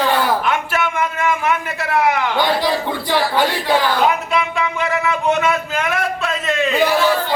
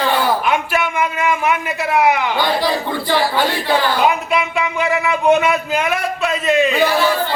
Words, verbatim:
आमच्या मागण्या मान्य करा, नाहीतर खुर्च्या खाली करा. बांधकाम कामगारांना बोनस मिळालाच पाहिजे.